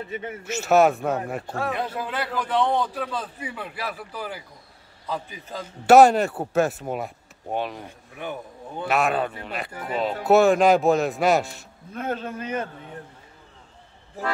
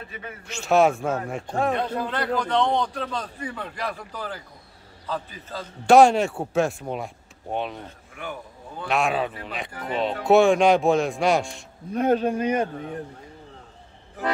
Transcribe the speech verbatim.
Šta znam, neku. Ja sam rekao da ovo treba snimaš, ja sam to rekao. A ti sad... Daj neku pesmu lepo, onu. Narodnu, neko. Koju najbolje znaš? Ne znam, ni jednu, jednu.